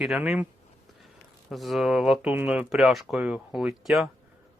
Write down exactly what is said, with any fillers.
шкіряним з латунною пряжкою лиття.